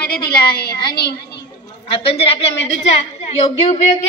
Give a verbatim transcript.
दिला आहे आणि आपण जर आपल्या मेंदूचा योग्य उपयोग